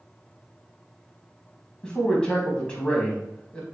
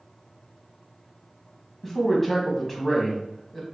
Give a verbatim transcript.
Before we tackle the terrain, it